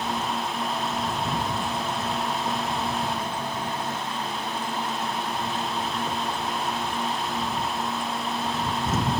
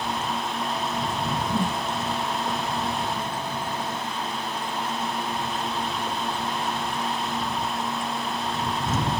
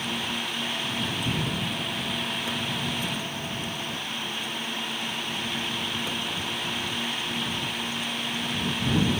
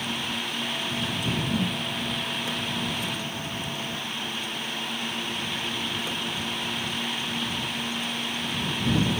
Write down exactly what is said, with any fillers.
(no speech)